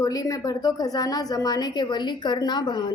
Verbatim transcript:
झोली में भर दो खजाना, ज़माने के वली कर ना बहाना।